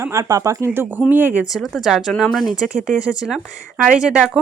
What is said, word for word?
আর পাপা কিন্তু ঘুমিয়ে গেছিলো, তো যার জন্য আমরা নিচে খেতে এসেছিলাম। আর এই যে দেখো